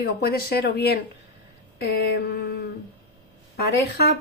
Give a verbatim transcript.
Digo, puede ser o bien eh, pareja,